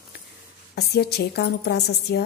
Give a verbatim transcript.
अस्य छेकानुप्रासस्य